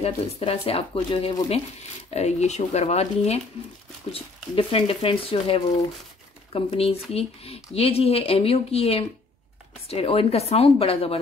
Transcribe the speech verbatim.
तो इस तरह से आपको जो है वो मैं ये शो करवा दी हैं कुछ डिफरेंट डिफरेंट्स जो है वो कंपनीज की। ये जी है एमयू की है और इनका साउंड बड़ा जबरदस्त